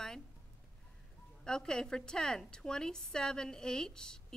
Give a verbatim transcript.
Okay, for ten, twenty-seven H